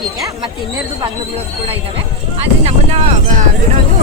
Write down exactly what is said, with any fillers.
ಹೀಗೆ ಮತ್ತೆ ಇನ್ನೆರಡು ಬಾಗಿಲುಗಳು ಕೂಡ ಇದ್ದಾವೆ. ಆದರೆ ನಮ್ಮನ್ನ ಬಿಡೋದು